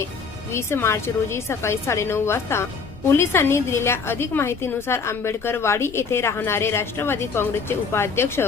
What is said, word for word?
वीस मार्च रोजी सकाळी साडेनऊ वाजता पोलिसांनी दिलेल्या अधिक माहितीनुसार आंबेडकर वाडी येथे राहणारे राष्ट्रवादी काँग्रेसचे उपाध्यक्ष